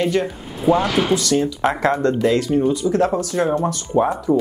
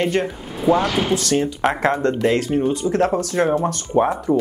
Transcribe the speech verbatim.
média quatro por cento a cada dez minutos, o que dá para você jogar umas quatro